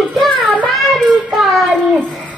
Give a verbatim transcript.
Americani